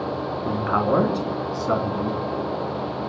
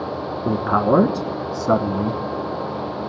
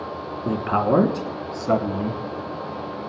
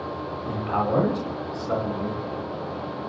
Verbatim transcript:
Empowered? Suddenly.